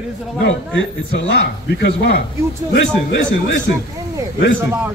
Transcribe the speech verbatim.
Is it a lie? No, it, it's a lie. Because why? You just listen, listen, listen. Listen.